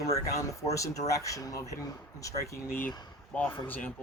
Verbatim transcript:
work on the force and direction of hitting and striking the ball, for example.